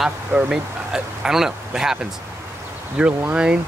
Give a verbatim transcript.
or maybe, I, I don't know, it happens. Your line